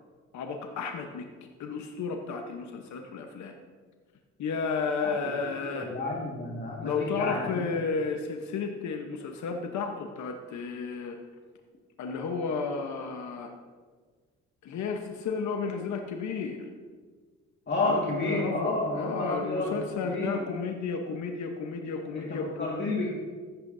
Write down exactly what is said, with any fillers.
عبق احمد مكي الاسطوره بتاعت المسلسلات والافلام. يا لو تعرف آه، سلسله المسلسلات بتاعته بتاعت آه، اللي هو اللي هي السلسله اللي هو بينزلها الكبير. اه لو كبير، تعرفها اه اه اه آه، ده المسلسل ده فكرتني. كوميديا كوميديا كوميديا انت كوميديا كوميديا. فكرتني